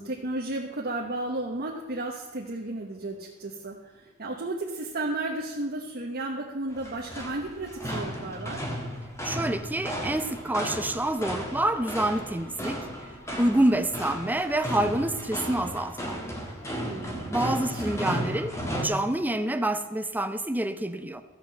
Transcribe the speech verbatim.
Teknolojiye bu kadar bağlı olmak biraz tedirgin edici açıkçası. Yani otomatik sistemler dışında sürüngen bakımında başka hangi pratik zorluklar var? Şöyle ki en sık karşılaşılan zorluklar düzenli temizlik, uygun beslenme ve hayvanın stresini azaltmak. Bazı sürüngenlerin canlı yemle beslenmesi gerekebiliyor.